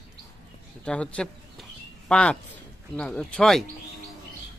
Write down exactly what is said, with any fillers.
এটা হচ্ছে পাঁচ না ছয়